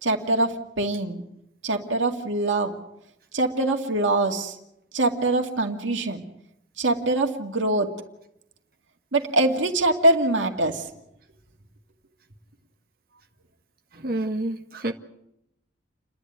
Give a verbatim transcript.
chapter of pain, chapter of love, chapter of loss, chapter of confusion, chapter of growth. But every chapter matters. Hmm.